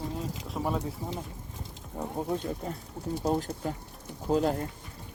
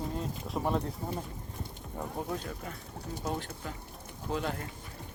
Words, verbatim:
आणि तुम्हाला दिसणार नाही. बघू शकता, तुम्ही पाहू शकता खोल आहे.